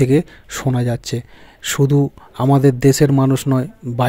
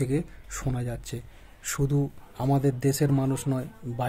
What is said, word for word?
থেকে শোনা যাচ্ছে। শুধু আমাদের দেশের মানুষ নয়,